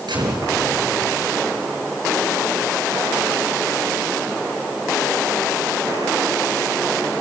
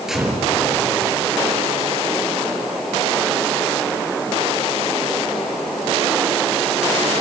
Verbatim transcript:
(no speech)